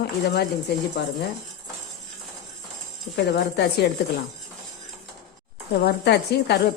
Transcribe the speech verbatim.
இதை மாதிரி நீங்கள் செஞ்சு பாருங்கள். இப்போ இதை வறுத்தாச்சு எடுத்துக்கலாம். இப்போ வறுத்தாச்சு கருவேப்பிலை